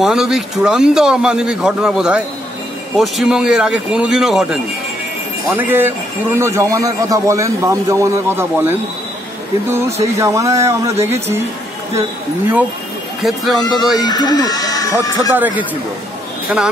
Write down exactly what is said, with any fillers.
মানবিক চূড়ান্ত অমানবিক ঘটনা বোধহয় পশ্চিমবঙ্গের আগে কোনোদিনও ঘটেনি। অনেকে পুরনো জমানার কথা বলেন, বাম জমানার কথা বলেন, কিন্তু সেই জমানায় আমরা দেখেছি যে নিয়োগ ক্ষেত্রে অন্তত এইটুকু স্বচ্ছতা রেখেছিল। কারণ